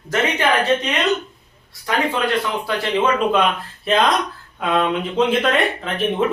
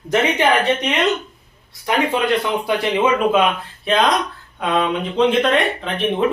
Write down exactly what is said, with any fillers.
जरी त्या राज्यातील स्थानिक स्वराज्य संस्थांच्या निवडणुका ह्या म्हणजे कोण घेतात रे राज्य निवडणूक